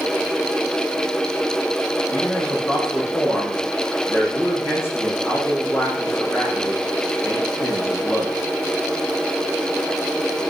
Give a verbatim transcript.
Even as the thoughts were formed, there grew intensity of palpable blackness around me, and it tinged with blood.